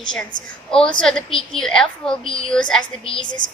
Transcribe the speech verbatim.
Also, the P Q F will be used as the basis